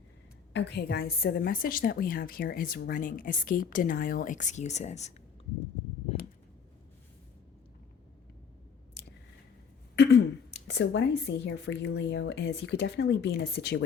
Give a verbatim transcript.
Okay, guys, so the message that we have here is running, escape, denial, excuses. So what I see here for you, Leo, is you could definitely be in a situation